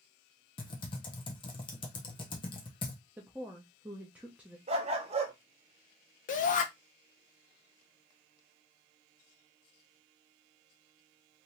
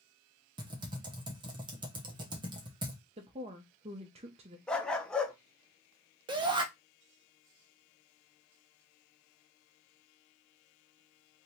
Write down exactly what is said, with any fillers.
The poor, who had trooped to the